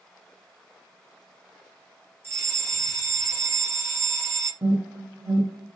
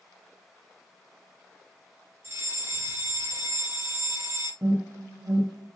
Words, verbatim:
(no speech)